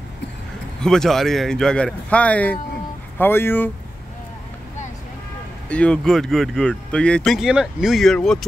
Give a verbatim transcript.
बचा रहे हैं, एंजॉय कर रहे हैं। हाय, how are you? You good good good. तो ये क्योंकि ना न्यू ईयर वो